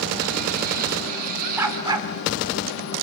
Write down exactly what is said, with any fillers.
(no speech)